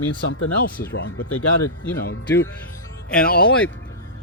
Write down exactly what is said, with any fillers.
means something else is wrong, but they got to, you know, do, and all I,